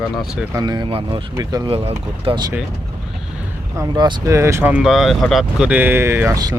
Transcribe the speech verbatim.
গান আছে এখানে, মানুষ বিকালবেলা ঘুরতে আসে। আমরা আজকে সন্ধ্যায় হঠাৎ করে আসলাম।